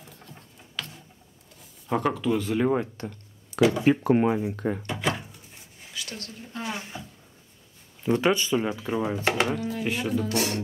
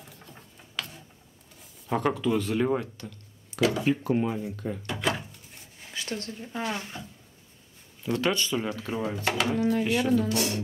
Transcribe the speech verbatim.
А как туда заливать-то? Как пипка маленькая. Что заливать? А. Вот это что ли открывается, да? Ну, наверное, еще дополнительно.